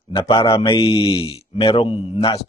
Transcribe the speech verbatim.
na para may merong na,